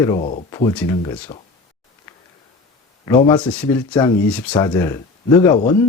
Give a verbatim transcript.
로 부어지는 거죠. 로마서 십일 장 이십사 절 너가 원